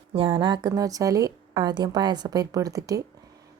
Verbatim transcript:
ഞാനാക്കുന്ന വെച്ചാൽ ആദ്യം പായസപ്പരിപ്പ് എടുത്തിട്ട്